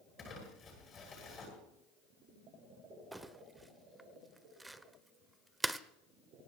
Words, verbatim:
(no speech)